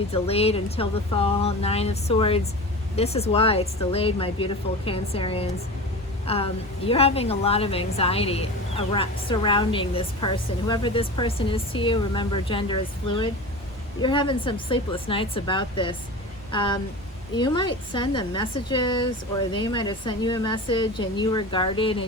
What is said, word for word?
Delayed until the fall. Nine of Swords. This is why it's delayed, my beautiful Cancerians. Um, you're having a lot of anxiety around, surrounding this person. Whoever this person is to you, remember gender is fluid. You're having some sleepless nights about this. Um, you might send them messages, or they might have sent you a message and you regard it and